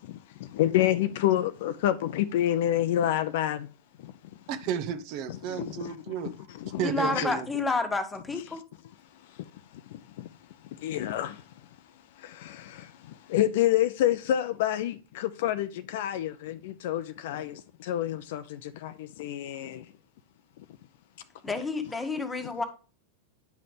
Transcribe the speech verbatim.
And then he pulled a couple people in and then he lied about it. It says he lied about he lied about some people. Yeah. And then they say something about he confronted Jakaya, and you told Jakaya, told him something. Jakaya said that he that he the reason why